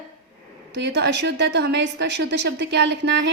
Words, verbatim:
तो ये तो अशुद्ध है, तो हमें इसका शुद्ध शब्द क्या लिखना है?